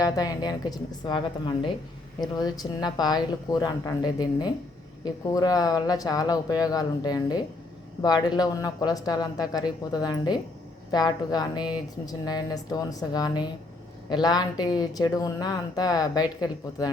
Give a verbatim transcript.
తాత ఇండియన్ కిచెన్కి స్వాగతం అండి. ఈరోజు చిన్న పాయిలు కూర అంటండి దీన్ని. ఈ కూర వల్ల చాలా ఉపయోగాలు ఉంటాయండి. బాడీలో ఉన్న కొలెస్ట్రాల్ అంతా కరిగిపోతుందండి. ఫ్యాట్ కానీ చిన్న చిన్న స్టోన్స్ కానీ ఎలాంటి చెడు ఉన్నా అంతా బయటకు వెళ్ళిపోతుందండి.